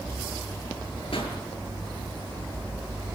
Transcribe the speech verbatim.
(no speech)